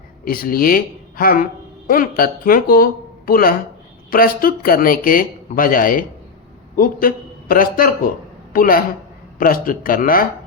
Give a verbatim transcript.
इसलिए हम उन तथ्यों को पुनः प्रस्तुत करने के बजाय उक्त प्रस्तर को पुनः प्रस्तुत करना